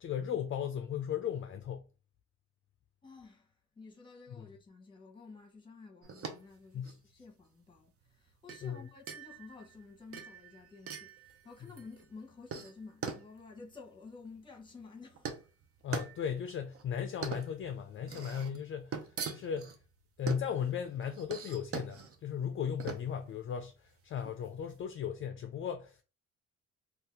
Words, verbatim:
这个肉包子我们会说肉馒头。哦，你说到这个我就想起来，我跟我妈去上海玩，我们俩就去吃蟹黄包。哦，蟹黄包一听就很好吃，我们专门找了一家店去，然后看到门门口写的是馒头，我爸就走了，我说我们不想吃馒头。啊、嗯，对，就是南翔馒头店嘛，南翔馒头店就是就是，呃，在我们这边馒头都是有限的，就是如果用本地话，比如说上海话这种，都是都是有限，只不过